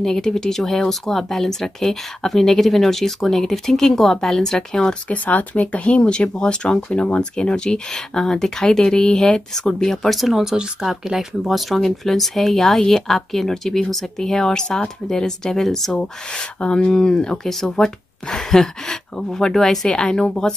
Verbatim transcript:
Negativity जो है उसको आप बैलेंस रखें, अपनी नेगेटिव एनर्जीज को, नेगेटिव थिंकिंग को आप बैलेंस रखें। और उसके साथ में कहीं मुझे बहुत स्ट्रॉन्ग क्वीन ऑफ वांड्स की एनर्जी दिखाई दे रही है। This could be a person also जिसका आपके लाइफ में बहुत स्ट्रॉन्ग इन्फ्लुएंस है, या ये आपकी एनर्जी भी हो सकती है। और साथ में there is devil. So okay, so what what do I से, आई नो बहुत